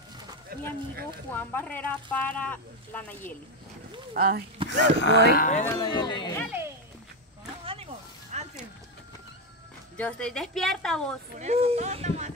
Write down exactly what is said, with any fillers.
Mi amigo Juan Barrera para la Nayeli. Ay, voy. Dale. Con ánimo. Yo estoy despierta, vos. Por eso todos estamos